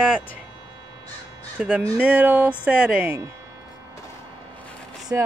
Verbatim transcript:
that to the middle setting. So